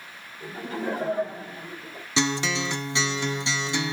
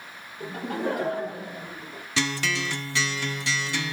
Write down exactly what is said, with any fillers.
(no speech)